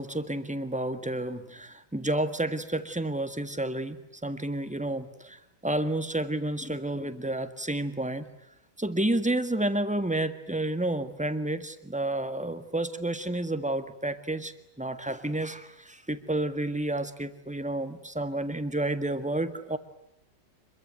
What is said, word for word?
Also thinking about um, job satisfaction versus salary, something you know almost everyone struggle with that same point. So these days whenever met uh, you know friend meets, the first question is about package, not happiness. People really ask if you know someone enjoy their work,